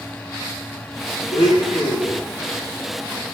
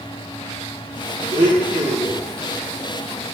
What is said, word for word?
(no speech)